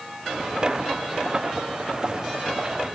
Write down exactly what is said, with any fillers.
(no speech)